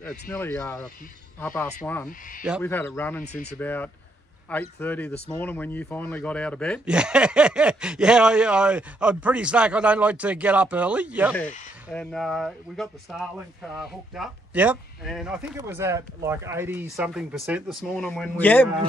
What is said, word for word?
It's nearly uh, half past one. Yep. We've had it running since about eight thirty this morning when you finally got out of bed. Yeah, yeah, I, I, I'm pretty slack. I don't like to get up early. Yep. Yeah. And uh, we got the Starlink uh, hooked up. Yep. And I think it was at like eighty something percent this morning when we... Yeah, uh,